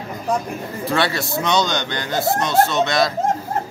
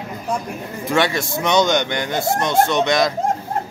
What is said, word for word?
Dude, I can smell that, man. That smells so bad.